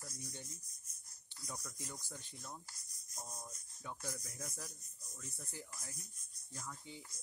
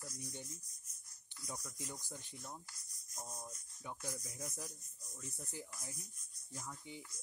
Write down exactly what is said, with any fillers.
Sir new Delhi, doctor Tilok sir Shillong और doctor Behera sir Orissa से आए हैं। यहाँ के